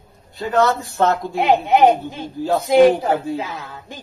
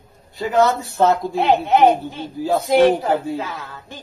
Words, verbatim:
Chega lá de saco de, é, de, é, de, de, de açúcar, de... de